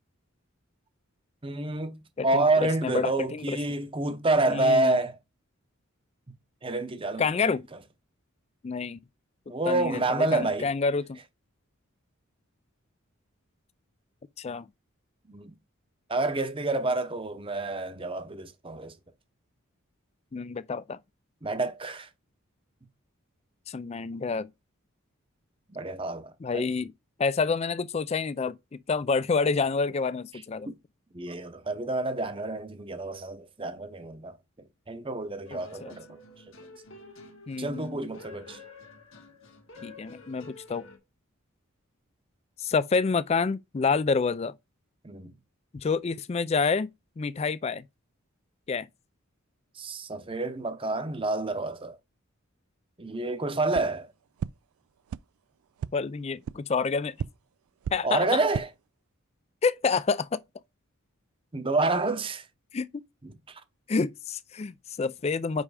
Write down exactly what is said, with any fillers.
हम्म। कठिन और हिंट प्रश्न है, दे बड़ा दो कठिन प्रश्न है। कि कूदता रहता है हम्म। हिरन की चाल में कैंगारू। कूद कर। नहीं, वो कुत्ता नहीं रहता मैमल है भाई। कैंगारू तो। अच्छा। हम्म, अगर गेस नहीं कर पा रहा तो मैं जवाब भी दे सकता हूँ इसका। हम्म, बता बता। मेंढक। अच्छा, मेंढक। बढ़िया सवाल था। भाई, ऐसा तो मैंने कुछ सोचा ही नहीं था, इतना बड़े बड़े जानवर के बारे में सोच रहा था। ये होता तभी तो मैंने जानवर मेंशन किया था, वरना मैं जानवर नहीं बोलता। एंड पे बोल देता कि अच्छा ऑथर अच्छा। हम्म चल तू पूछ हम्म, मुझसे कुछ। ठीक है, मैं, मैं पूछता हूँ। सफेद मकान, लाल दरवाजा, हम्म, जो इसमें जाए मिठाई पाए, क्या है? सफेद मकान लाल दरवाजा, ये कोई फल है? फल नहीं है, कुछ ऑर्गन है। ऑर्गन है? दोबारा कुछ। सफेद